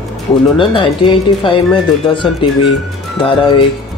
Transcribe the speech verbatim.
उन्होंने nineteen eighty five में Doordarshan TV धारावाहिक